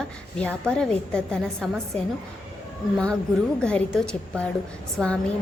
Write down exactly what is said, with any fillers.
వ్యాపారవేత్త తన సమస్యను మా గురువు గారితో చెప్పాడు. స్వామి